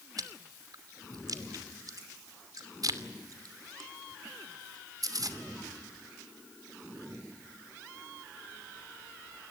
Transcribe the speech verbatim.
(no speech)